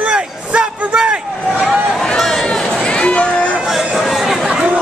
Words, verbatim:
Separate! Separate!